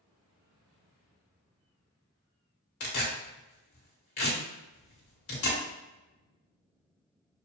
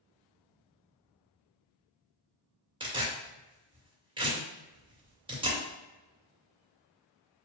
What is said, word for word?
(no speech)